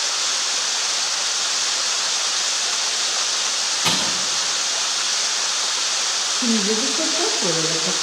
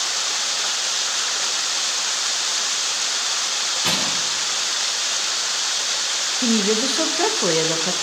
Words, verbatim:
Quindi vedo sotto quello